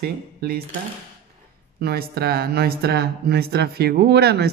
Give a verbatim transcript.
¿Sí? ¿Lista? Nuestra, nuestra, nuestra figura, nuestra